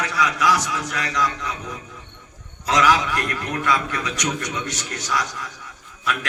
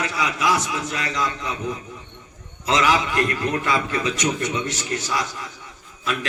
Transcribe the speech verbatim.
का दास बन जाएगा आपका वोट, और आपके ही वोट आपके बच्चों के भविष्य के साथ